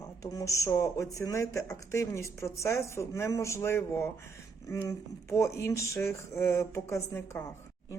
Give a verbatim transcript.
Тому що оцінити активність процесу неможливо по інших показниках.